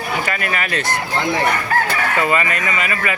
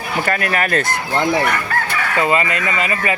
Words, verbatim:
Magkano inalis? one nine. Ito, one nine naman. Ano vlog